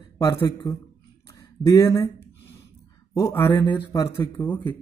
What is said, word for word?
পার্থক্য, ডিএনএ ও আরএনএর পার্থক্য। ওকে,